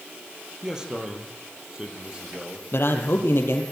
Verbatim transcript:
Yes, darling, said Missus L. But I'm hoping again.